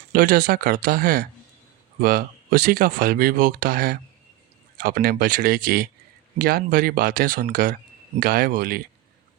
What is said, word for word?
जो जैसा करता है वह उसी का फल भी भोगता है। अपने बछड़े की ज्ञान भरी बातें सुनकर गाय बोली,